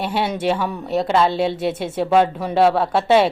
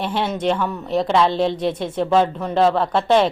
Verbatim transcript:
एहन जे हम एकरा लेल जे छै से बड़ ढूंढब आ कतय